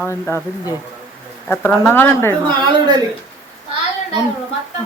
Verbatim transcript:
അതിൻ്റെ എത്ര എണ്ണങ്ങളുണ്ടായിരുന്നു?